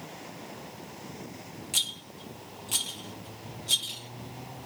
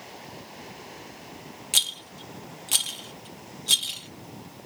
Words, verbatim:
(no speech)